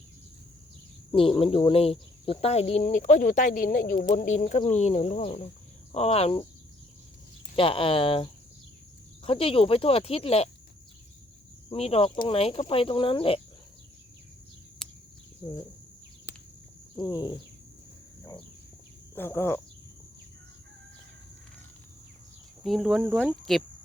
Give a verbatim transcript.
นี่มันอยู่ในอยู่ใต้ดินนี่ก็อยู่ใต้ดินนะอยู่บนดินก็มีเนี่ยร่วงเพราะว่าจะเออเขาจะอยู่ไปทั่วอาทิตย์แหละมีดอกตรงไหนก็ไปตรงนั้นแหละนี่แล้วก็นี่ล้วนล้วนเก็บ